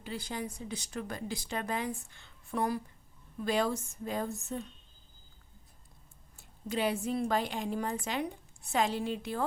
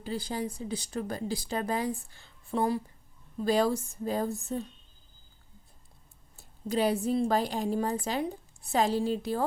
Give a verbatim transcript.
vibrations, disturb disturbance from waves waves grazing by animals and salinity of